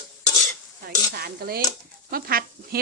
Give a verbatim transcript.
อีสานก็เลยมาผัดเห็ด